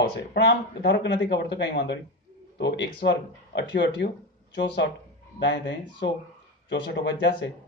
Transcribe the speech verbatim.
આવશે, પણ આમ ધારો કે નથી ખબર તો કંઈ વાંધો નહીં. તો એક્સ વર્ગ અઠ્યો અઠ્યો ચોસઠ, દાએ દાએ સો, ચોસઠ વચ્ચે જશે